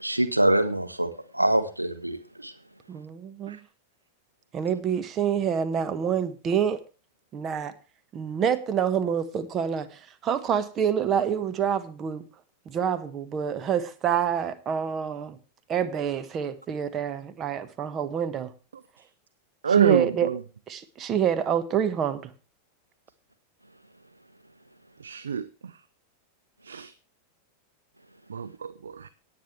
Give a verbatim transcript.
She told that motherfucker off that bitch. Mm-hmm. And that bitch, she ain't had not one dent, not nothing on her motherfucking car. Like, her car still looked like it was drivable, drivable, but her side um airbags had fell down, like, from her window. She mm. had that. She, she had an oh three Honda. Shit. My, my, my.